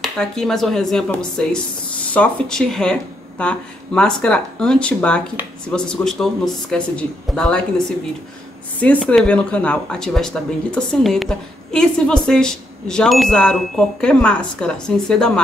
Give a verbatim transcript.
Tá aqui mais uma resenha pra vocês, Soft Hair, tá? Máscara anti-baque. Se vocês gostou, não se esquece de dar like nesse vídeo, se inscrever no canal, ativar esta bendita sineta. E se vocês já usaram qualquer máscara sem ser da marca,